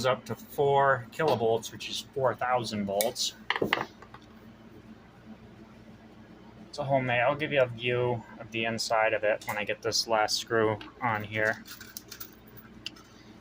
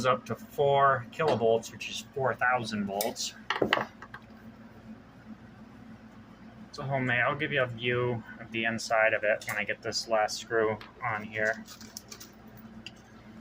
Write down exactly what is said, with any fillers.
up to four kilovolts, which is four thousand volts. It's a homemade. I'll give you a view of the inside of it when I get this last screw on here.